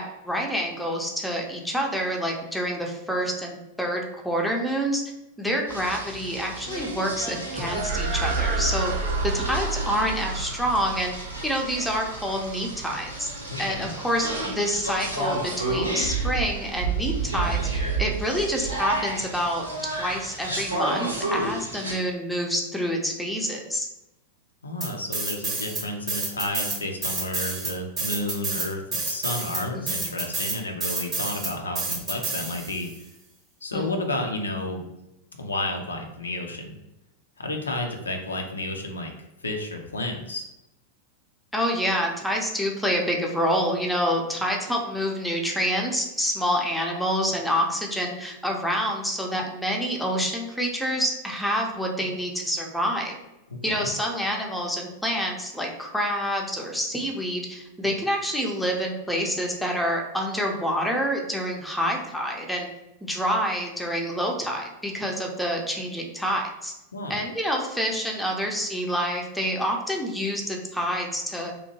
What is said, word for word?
at right angles to each other, like during the first and third quarter moons, their gravity actually works against each other. So the tides aren't as strong. And, you know, these are called neap tides. And of course, this cycle between spring and neap tides, it really just happens about twice every month as the moon moves through its phases. Ah, so there's a difference in the tides based on where the moon, earth, and sun are. That's interesting. I never really thought about how complex that might be. So what about, you know, wildlife in the ocean? How do tides affect life in the ocean like fish or plants? Oh, yeah, tides do play a big role. You know, tides help move nutrients, small animals, and oxygen around so that many ocean creatures have what they need to survive. You know, Okay. some animals and plants like crabs or seaweed, they can actually live in places that are underwater during high tide and dry during low tide because of the changing tides. Wow. And, you know, fish and other sea life, they often use the tides to